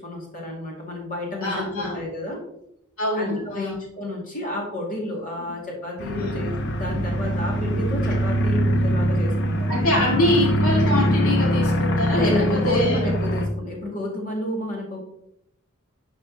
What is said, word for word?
కొనొస్తారనమాట. మనకి బయట ఆ! మిషన్స్ ఆ! ఉంటాయి గదా! అవును. అందులో ఆ! వేయించుకొనొచ్చి ఆ పొడిలో ఆ చపాతీలు చేసి దాని తర్వాత ఆ పిండితో చపాతీ ముద్దలాగా చేసుకుంటారు. అంటే అన్నీ ఈక్వల్ క్వాంటిటీగా తీసుకుంటారా? లేదండి. లేకపోతే గోధుమలెక్కువ తీసుకుంటాం. ఇప్పుడు గోధుమలు మనకు